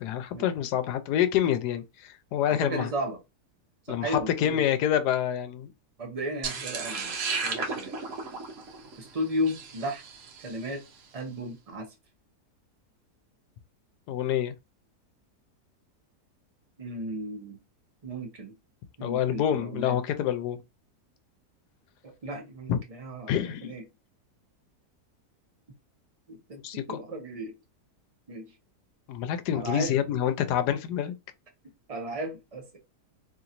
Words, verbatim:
يعني حتى مش صعبة، حتى هي كيمياء دي يعني. هو قال الكيمياء دي لما صعبة. صح، لما ايوه حط المفروض. كيمياء كده بقى يعني. مبدئيا هي محتاجة قلب. ده السؤال. استوديو، لحن، كلمات، ألبوم، عزف. أغنية مم، ممكن أو ممكن تبقى ألبوم، لا هو أغنية. كاتب ألبوم. لا يمكن تلاقيها أغنية. تكتب موسيقى. عربي ليه؟ ماشي. أمال هكتب إنجليزي يا ألعاب. ابني، هو أنت تعبان في دماغك؟ ألعاب أسئلة.